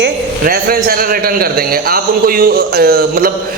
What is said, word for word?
Reference error return कर देंगे। आप उनको यू मतलब